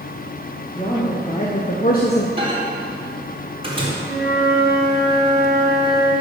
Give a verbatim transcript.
The horses